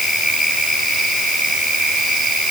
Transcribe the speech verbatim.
(no speech)